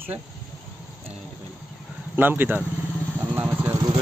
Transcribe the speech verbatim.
নাম কি তার? নাম আছে